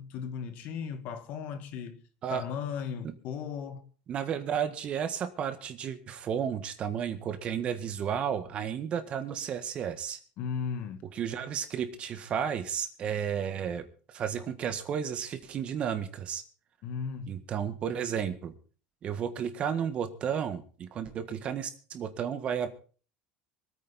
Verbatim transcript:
tudo bonitinho, com a fonte, ah, tamanho, cor? Na verdade, essa parte de fonte, tamanho, cor, que ainda é visual, ainda está no C S S. Hum. O que o JavaScript faz é fazer com que as coisas fiquem dinâmicas. Hum. Então, por exemplo, eu vou clicar num botão e quando eu clicar nesse botão vai